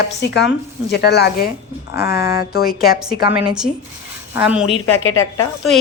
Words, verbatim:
Capsicum যেটা লাগে, তো এই ক্যাপসিকাম এনেছি, মুড়ির প্যাকেট একটা। তো